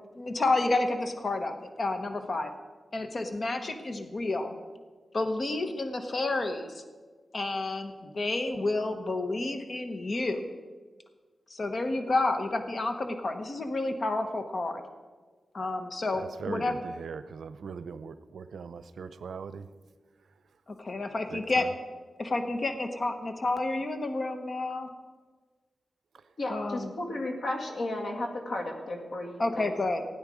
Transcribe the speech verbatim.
Natalia, you got to get this card up, uh, number five. And it says, magic is real. Believe in the fairies, and they will believe in you. So there you go. You got the alchemy card. This is a really powerful card. Um, so That's very whatever, good to hear, because I've really been work, working on my spirituality. Okay, and if I can get, if I can get Nat- Natalia, are you in the room now? Yeah, um, just pull the refresh, and I have the card up there for you. Okay, guys. Good.